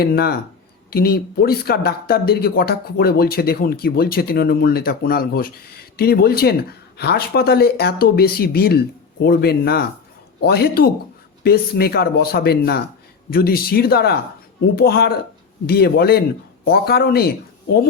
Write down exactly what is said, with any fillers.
না। তিনি পরিষ্কার ডাক্তারদেরকে কটাক্ষ করে বলছে, দেখুন কি বলছে তৃণমূল নেতা কুণাল ঘোষ। তিনি বলছেন হাসপাতালে এত বেশি বিল করবেন না, অহেতুক পেসমেকার বসাবেন না, যদি শিরদাঁড়া উপহার দিয়ে বলেন অকারণে